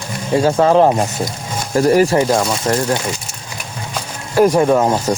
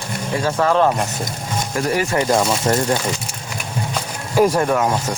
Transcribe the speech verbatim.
এই গাছে আরও আম আছে, এই যে এই সাইডে আম আছে, এই যে দেখো এই সাইডেও আম আছে,